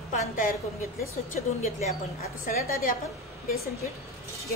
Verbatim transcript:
पान तयार करून घेतले, स्वच्छ धुवून घेतले आपण। आता सगळ्यात आधी आपण बेसन पीठ